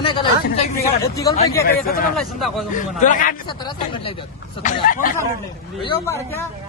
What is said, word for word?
तुला काय सतरा सांगितलं सतरा